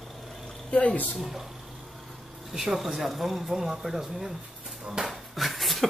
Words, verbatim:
E é isso. Fechou, rapaziada? Vamos, vamos lá acordar os meninos? Vamos.